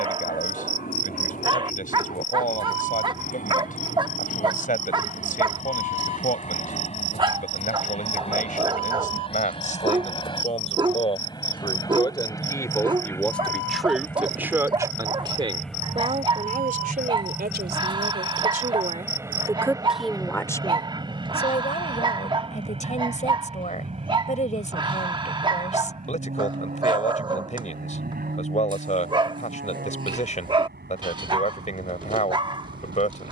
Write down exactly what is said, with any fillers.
The gallows, whose prejudices were all on the side of the government, afterwards said that he could see in Cornish's deportment but the natural indignation of an innocent man slain under the forms of law. Through good and evil, he was to be true to church and king. Well, when I was trimming the edges near the kitchen door, the cook came and watched me. So I got a yard at the ten cent store, but it isn't hemmed, of course. Political and theological opinions, as well as her passionate disposition, led her to do everything in her power for Burton.